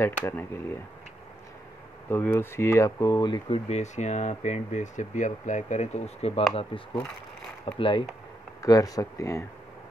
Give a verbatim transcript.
Set करने के लिए। तो व्यूअर्स ये आपको लिक्विड बेस या पेंट बेस जब भी आप अप्लाई करें तो उसके बाद आप इसको अप्लाई कर सकते हैं।